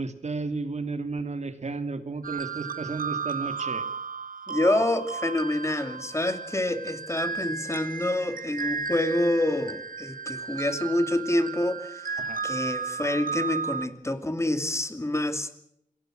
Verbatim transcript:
¿Estás, mi buen hermano Alejandro? ¿Cómo te lo estás pasando esta noche? Yo, fenomenal. Sabes que estaba pensando en un juego eh, que jugué hace mucho tiempo, Ajá. que fue el que me conectó con mis más